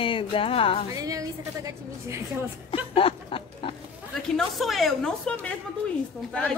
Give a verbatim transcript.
Da. A gente Insta que tá gatinho, mentira. Aquelas... Isso aqui não sou eu, não sou a mesma do Winston, tá?